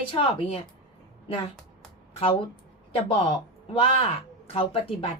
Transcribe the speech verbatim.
ไม่ชอบอย่างเงี้ยนะเขาจะบอกว่าเขาปฏิบัติ